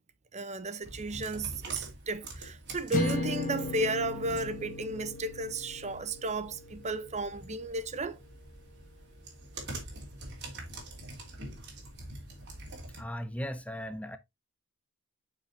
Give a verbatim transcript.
uh, the situations stiff. So, do you think the fear of uh, repeating mistakes and sho- stops people from being natural? Ah, yes, and